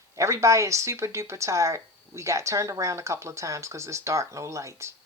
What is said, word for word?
Everybody is super duper tired. We got turned around a couple of times because it's dark, no lights.